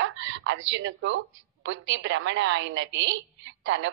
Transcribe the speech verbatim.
అర్జునుకు బుద్ధి భ్రమణ అయినది, తన